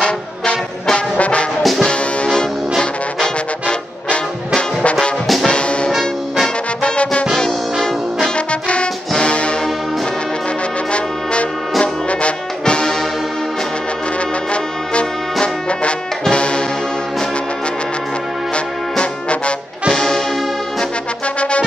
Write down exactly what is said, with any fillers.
(no speech)